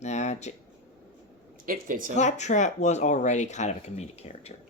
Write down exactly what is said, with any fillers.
Nah, j- it fits him. Claptrap was already kind of a comedic character.